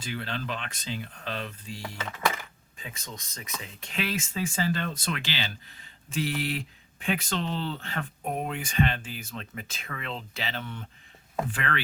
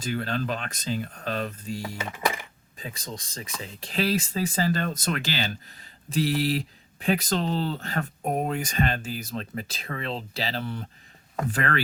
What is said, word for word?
do an unboxing of the Pixel six a case they send out. So again, the Pixel have always had these like material denim, very